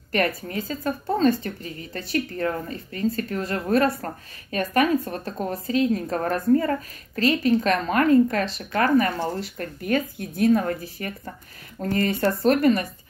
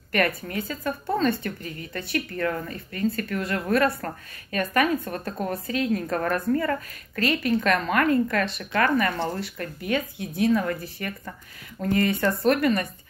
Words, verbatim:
пять месяцев, полностью привита, чипирована и в принципе уже выросла и останется вот такого средненького размера, крепенькая, маленькая, шикарная малышка без единого дефекта. У нее есть особенность